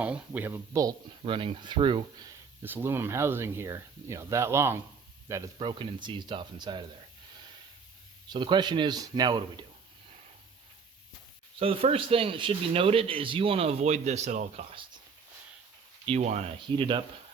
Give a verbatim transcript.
we have a bolt running through this aluminum housing here, you know, that long, that is broken and seized off inside of there. So the question is, now what do we do? So the first thing that should be noted is you want to avoid this at all costs. You want to heat it up